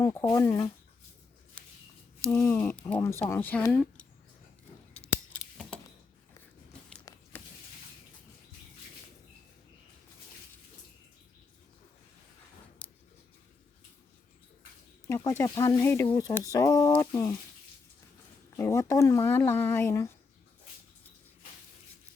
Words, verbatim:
มงคลนี่ห่มสองชั้นแล้วก็จะพันให้ดูสดๆนี่หรือว่าต้นม้าลายนะ